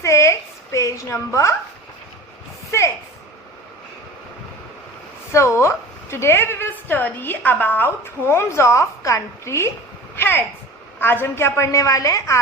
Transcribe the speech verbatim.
six, page number six. So, today we will study about homes of country heads. आज हम क्या पढ़ने वाले हैं?